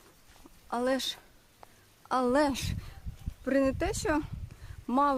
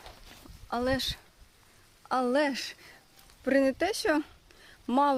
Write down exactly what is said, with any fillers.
Але ж, але ж, при не те, що мало